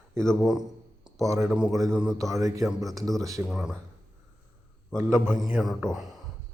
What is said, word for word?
ഇതിപ്പോൾ പാറയുടെ മുകളിൽ നിന്ന് താഴേക്ക് അമ്പലത്തിൻ്റെ ദൃശ്യങ്ങളാണ്. നല്ല ഭംഗിയാണ് കേട്ടോ.